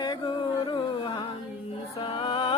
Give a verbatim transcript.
गुरु हंसा